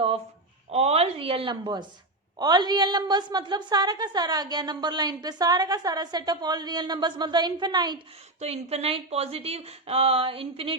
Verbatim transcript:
Of all real numbers. All real numbers मतलब सारा का सारा आ गया नंबर लाइन पे, सारा का सारा set of all real numbers मतलब इन्फिनाइट। तो इन्फिनाइट पॉजिटिव इन्फिनिट